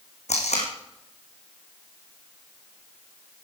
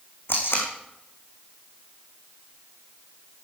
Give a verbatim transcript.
(no speech)